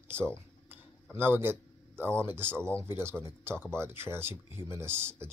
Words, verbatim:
So I'm not gonna get. I want to make this a long video. It's going to talk about the transhumanist agenda.